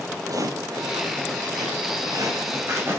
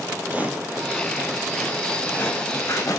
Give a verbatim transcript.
(no speech)